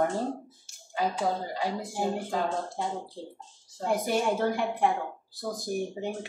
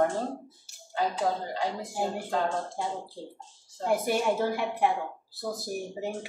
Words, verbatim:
Morning. I told her I miss your tarot. tarot cake. So I say I don't have tarot, so she bring